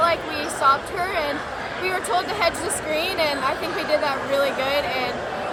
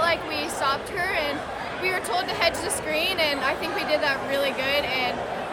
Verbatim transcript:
Like we stopped her and we were told to head to the screen, and I think we did that really good. And